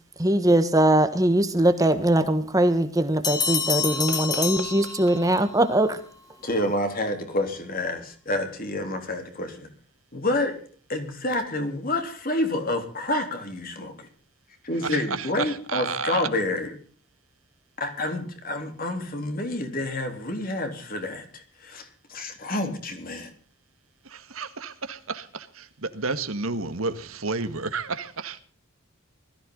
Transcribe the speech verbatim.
He just, uh, he used to look at me like I'm crazy getting up at three thirty in the morning, but he's used to it now. Tim, I've had the question asked. Uh, T M, I've had the question. What exactly, what flavor of crack are you smoking? Is it grape or strawberry? I, I'm, I'm unfamiliar. They have rehabs for that. What's wrong with you, man? That, that's a new one. What flavor?